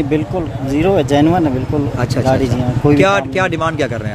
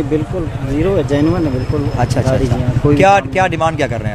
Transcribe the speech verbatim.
बिल्कुल जीरो है, जेन्युइन है बिल्कुल। अच्छा अच्छा, अच्छा। कोई क्या क्या डिमांड क्या कर रहे हैं?